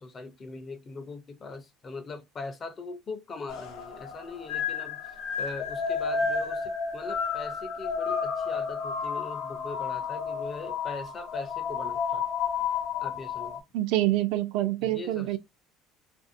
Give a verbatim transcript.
Society में है कि लोगों के पास अ, मतलब पैसा तो वो खूब कमा रहे हैं, ऐसा नहीं है, लेकिन अब अ, उसके बाद जो है उससे मतलब पैसे की एक बड़ी अच्छी आदत होती है, मैंने उस बुक में पढ़ा था कि जो है पैसा पैसे को बनाता है। आप ये समझो। जी जी, बिल्कुल ये बिल्कुल सब बिल्कुल।